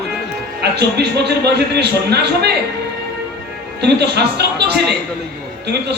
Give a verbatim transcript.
আর চব্বিশ বছর বয়সে তুমি সন্ন্যাস হবে? তুমি তো শাস্ত্রজ্ঞ ছেলে, তুমি তো